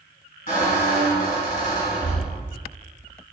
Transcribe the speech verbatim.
(no speech)